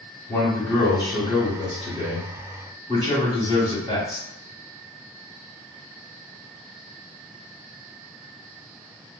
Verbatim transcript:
One of the girls shall go with us today, whichever deserves it best.